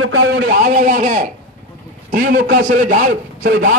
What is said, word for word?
திமுக ஆதரவாக திமுக சில சில